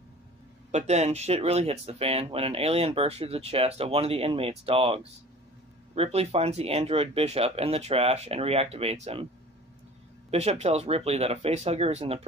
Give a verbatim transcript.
But then, shit really hits the fan when an alien bursts through the chest of one of the inmates' dogs. Ripley finds the android Bishop in the trash and reactivates him. Bishop tells Ripley that a facehugger is in the